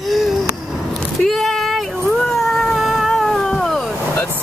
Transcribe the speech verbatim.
Yay! Whoa! That's